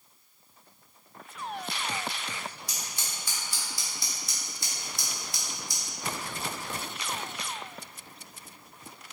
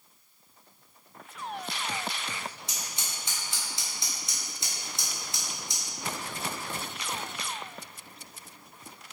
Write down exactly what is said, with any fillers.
(no speech)